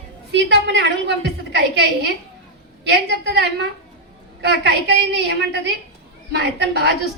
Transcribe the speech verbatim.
సీతమ్మని అడవులు పంపిస్తుంది కైకేయి. ఏం చెప్తుంది అమ్మ? కైకేయిని ఏమంటది? మా అత్తని బాగా చూస్తుంది.